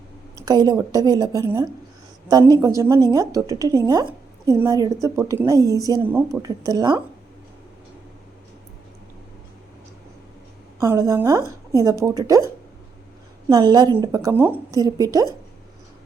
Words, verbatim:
கையில் ஒட்டவே இல்லை பாருங்கள். தண்ணி கொஞ்சமாக நீங்கள் தொட்டுட்டு நீங்கள் இது மாதிரி எடுத்து போட்டிங்கன்னா ஈஸியாக நம்ம போட்டு எடுத்துடலாம். அவ்வளோதாங்க. இதை போட்டுட்டு நல்லா ரெண்டு பக்கமும் திருப்பிட்டு